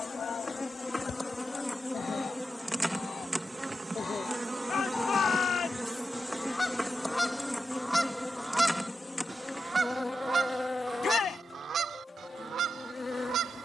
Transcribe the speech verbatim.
(no speech)